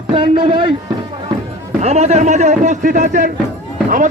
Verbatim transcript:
আমাদের মাঝে উপস্থিত আছেন।